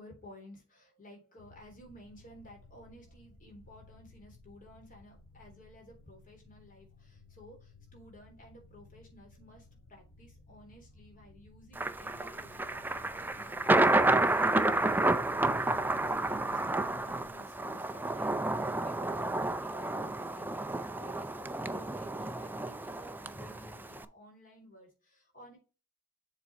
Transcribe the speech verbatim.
your points, like uh, as you mentioned that honesty is important in a students and a, as well as a professional life. So student and a professionals must practice honestly while using digital tools. Like uh, using technology responsibly is crucial. Like people often believe that it is a very important, like uh, very uh, important in online words.